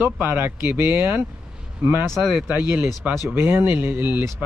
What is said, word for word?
esto para que vean más a detalle el espacio. Vean el, el espacio.